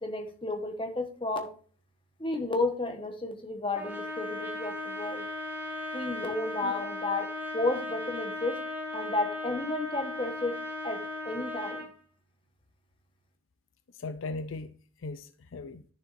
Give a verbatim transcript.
the next global catastrophe. We lost our innocence regarding the stability of the world. We know now that pause button exists and that anyone can press it at any time. Certainty is heavy.